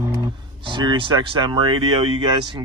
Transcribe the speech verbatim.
Sirius X M radio, you guys can